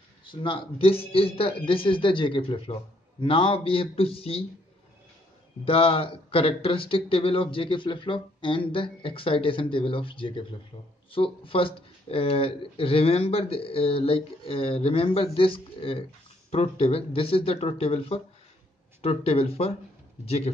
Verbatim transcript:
So now this is the this is the J K flip-flop. Now we have to see the characteristic table of J K flip-flop and the excitation table of J K flip-flop. So first uh, remember the, uh, like uh, remember this uh, truth table. This is the truth table for truth table for J K